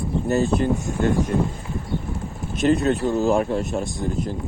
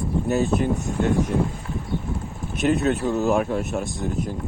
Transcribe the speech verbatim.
Ne için? Sizler için. İçerik üretiyoruz arkadaşlar sizler için.